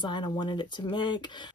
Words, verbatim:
design I wanted it to make.